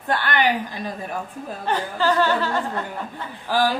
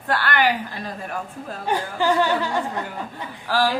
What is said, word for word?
So I, I know that all too well, girl. This was real. Um,